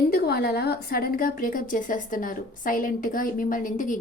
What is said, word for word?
ఎందుకు వాళ్ళ అలా సడన్గా బ్రేకప్ చేసేస్తున్నారు, సైలెంట్గా మిమ్మల్ని ఎందుకు